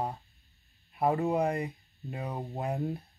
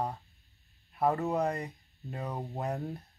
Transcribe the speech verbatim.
Uh, how do I know when